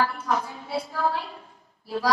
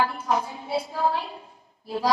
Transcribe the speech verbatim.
thousand place पे हो गई, ये